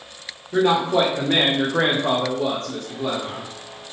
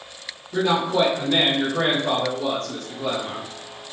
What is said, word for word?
You're not quite the man your grandfather was, Mister Glenarm.